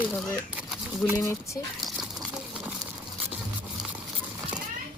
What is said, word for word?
এইভাবে গুলে নিচ্ছি।